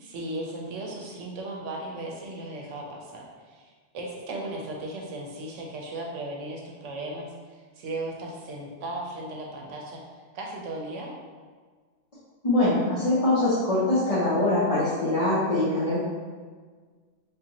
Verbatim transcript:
Sí, he sentido esos síntomas varias veces y los he dejado pasar. ¿Existe alguna estrategia sencilla que ayude a prevenir estos problemas si debo estar sentada frente a la pantalla casi todo el día? Bueno, hacer pausas cortas cada hora para estirarte y cambiar